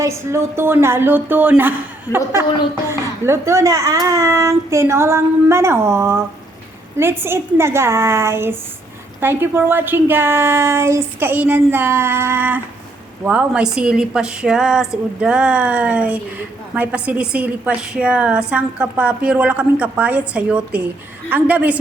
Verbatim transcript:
Guys, luto na, luto na. Luto, luto na. Luto na ang tinolang manok. Let's eat na, guys. Thank you for watching, guys. Kainan na. Wow, may sili pa siya, si Uday. May pasili-sili pa siya. Saan ka pa? Pero wala kaming kapayat sa yote. Ang dabis